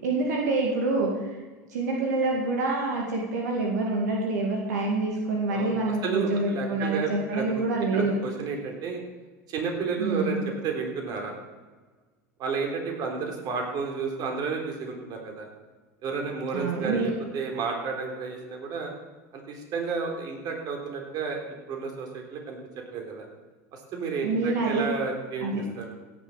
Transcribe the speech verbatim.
ఎందుకంటే ఇప్పుడు చిన్న పిల్లలకు గూడా చెప్పేవాళ్ళు ఎవ్వరు ఉండట్లే. ఎవరు టైం తీసుకొని మరీ అవును. వాళ్ళని అసలు, అసలు కూర్చోబెట్టుకొని అలా యాక్చువల్‌గా చెప్పేది గూడా నాకొచ్చి ఇక్కడొక లేదు. క్వెషన్ ఏంటంటే, చిన్న పిల్లలు హ్మ్. ఎవరైనా చెప్తే వింటున్నారా? వాళ్ళేంటంటే ఇప్పుడు అందరూ స్మార్ట్ ఫోన్స్ చూస్తూ అందులోనే బిజీగా ఉంటున్నారు కదా! ఎవరైనా మోరల్స్ అవును. గాని, నే లేకపోతే మాట్లాడడానికి ట్రై చేసినా కూడా అంత ఇష్టంగా ఇంటరాక్ట్ అవుతున్నట్టుగా ఇప్పుడున్న సొసైటీలో కనిపించట్లేదు కదా! ఫస్ట్ మీరు ఇంటరాక్ట్ నేనదే ఎలా క్రియేట్ అదే. చేస్తారు?